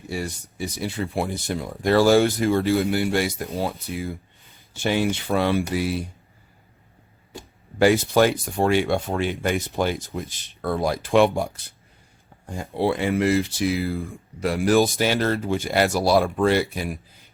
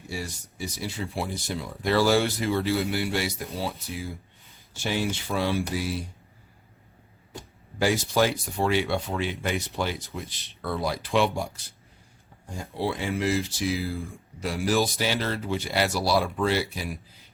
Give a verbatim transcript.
is its entry point is similar. There are those who are doing Moonbase that want to change from the base plates, the forty-eight by forty-eight base plates, which are like twelve bucks, or and move to the mill standard, which adds a lot of brick and